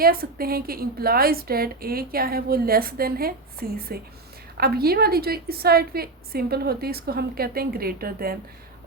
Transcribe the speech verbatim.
कह सकते हैं कि इम्प्लाइज डेट ए क्या है वो लेस देन है सी से। अब ये वाली जो इस साइड पे सिंपल होती है इसको हम कहते हैं ग्रेटर देन,